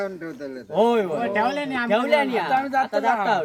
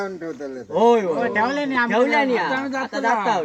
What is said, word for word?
ठेवलेली आता जाता